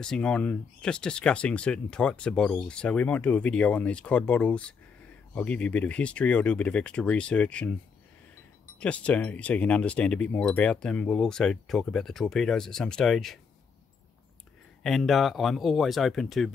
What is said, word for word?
on just discussing certain types of bottles. So we might do a video on these cod bottles. I'll give you a bit of history, I'll do a bit of extra research, and just so, so you can understand a bit more about them. We'll also talk about the torpedoes at some stage. And uh, I'm always open to